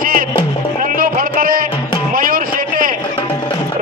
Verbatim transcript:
Nandu Phadtare, Mayur Shete